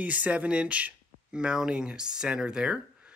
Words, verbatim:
seven inch mounting center there.